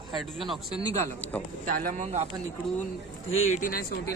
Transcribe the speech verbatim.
hydrogen oxygen निघालं त्याला मग आपण इकडून हे एटी नाईन सेव्हन्टी